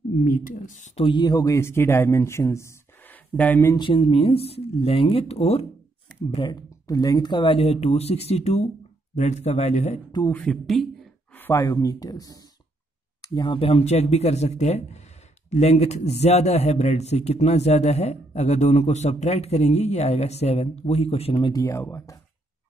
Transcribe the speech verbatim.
Metres. तो ये हो गए इसके डायमेंशंस। डायमेंशन मीन्स लेंथ और ब्रेड। तो लेंथ का वैल्यू है टू सिक्सटी टू, ब्रेड का वैल्यू है टू फिफ्टी फाइव मीटर्स। यहाँ पे हम चेक भी कर सकते हैं लेंथ ज़्यादा है ब्रेड से, कितना ज़्यादा है, अगर दोनों को सब्ट्रैक्ट करेंगे ये आएगा सेवन, वही क्वेश्चन में दिया हुआ था।